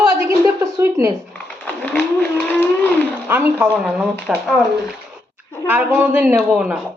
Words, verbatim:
আজকে কিন্তু একটা সুইটনেস। আমি খাবো না, নমস্কার, আর কোনোদিন নেবো না।